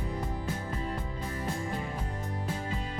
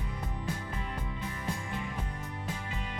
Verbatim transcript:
(no speech)